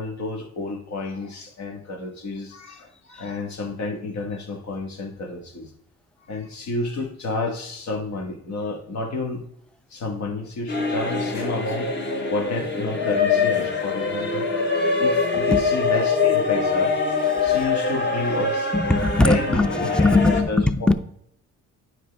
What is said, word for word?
those old coins and currencies, and sometimes international coins and currencies. And she used to charge some money, no, not even some money. She used to charge the same amount what that you know currency has. For example, if this has ten paisa, she used to give us ten ten paisas of